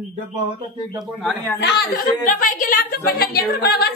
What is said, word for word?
डब्बा होता ते डब्बा आणि